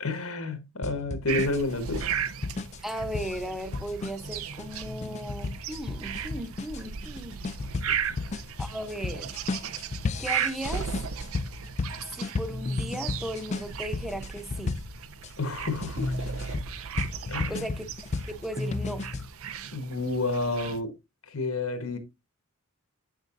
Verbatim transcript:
Ah, ¿tienes alguna tú? A ver, a ver, podría ser como... A ver, ¿qué harías si por un día todo el mundo te dijera que sí? O sea, que te puedes decir no. Wow, qué haría.